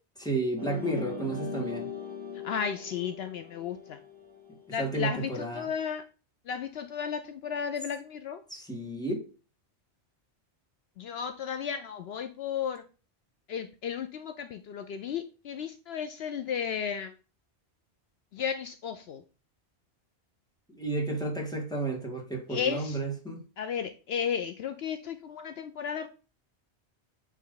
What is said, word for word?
Sí, Black Mirror, ¿conoces también? Ay, sí, también me gusta. Esta ¿La, la última has visto temporada. todas, ¿la has visto todas las temporadas de Black Mirror? Sí, Yo todavía no, voy por... El, el último capítulo que vi, que he visto es el de Jen is Awful. ¿y de qué trata exactamente? Porque por Es, nombres. mm, a ver, eh, creo que esto es como una temporada